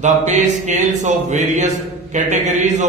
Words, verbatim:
The pay scales of various categories of